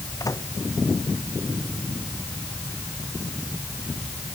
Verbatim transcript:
(no speech)